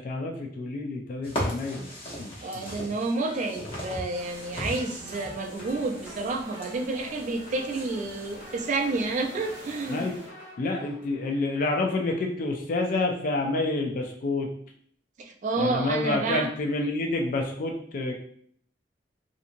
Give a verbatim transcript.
تعرفي تقولي لي طريقة عمايل؟ اه ده هو متعب يعني عايز مجهود بصراحة، وبعدين في الآخر بيتاكل في ثانية. أيوة. لا انت اللي اعرفه انك انت استاذة في عمايل البسكوت. اه انا انا مرة بقى اكلت من ايدك بسكوت